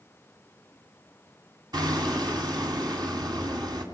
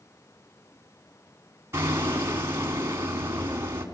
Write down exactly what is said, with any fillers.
(no speech)